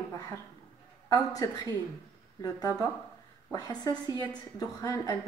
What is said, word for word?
البحر أو تدخين للطبق وحساسية دخان البحر.